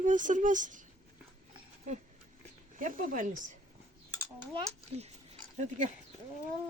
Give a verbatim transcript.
Basıl basıl. Yap babaannesi. Hadi gel.